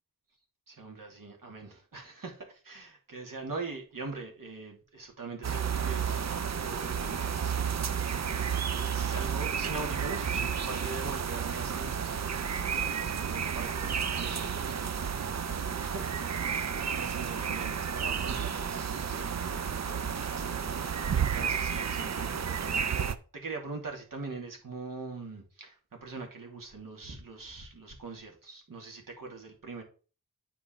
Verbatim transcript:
Sí, hombre, así, amén. Que decía, no, y, y, hombre, eh, es totalmente cierto que es algo sin audífonos, es un fallo de golpe a casa para que con eso, bastante también a funcionar. Entonces, sí, sí, completamente. Te quería preguntar si también eres como mm, una persona que le gusten los, los, los conciertos. No sé si te acuerdas del primero.